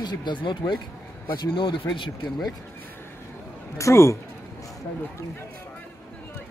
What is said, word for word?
Friendship does not work, but you know the friendship can work. True. Kind of thing.